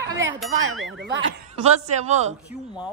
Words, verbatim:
A merda, vai, a merda, vai. Você, amor? O que um